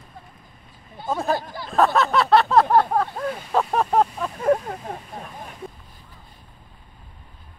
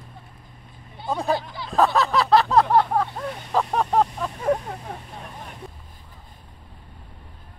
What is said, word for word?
危ない